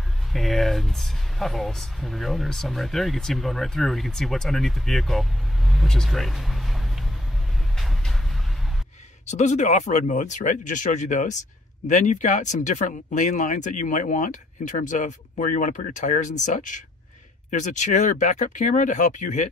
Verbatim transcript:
and potholes. There we go, there's some right there. You can see them going right through, and you can see what's underneath the vehicle, which is great. So those are the off-road modes, right? I just showed you those. Then you've got some different lane lines that you might want in terms of where you want to put your tires and such. There's a trailer backup camera to help you hit